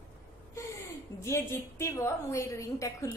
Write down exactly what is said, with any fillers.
जी जितब मु रिंगटा खुल